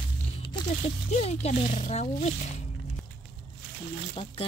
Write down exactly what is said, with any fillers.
Kecil-kecil cabai rawit. Penampakan